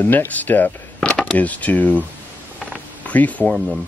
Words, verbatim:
The next step is to preform them